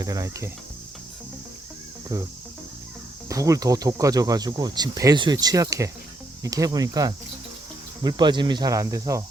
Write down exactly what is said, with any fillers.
얘들아 이렇게 그 북을 더 돋궈져 가지고 지금 배수에 취약해. 이렇게 해보니까 물 빠짐이 잘 안 돼서